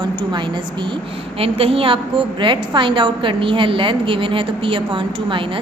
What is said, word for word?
Upon two minus B. And कहीं आपको breadth find out करनी है, लेंथ गिवन है तो पी अपॉन टू माइनस